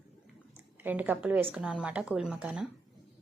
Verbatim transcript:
రెండు కప్పులు వేసుకున్నాం అనమాట కూల్ మకానా.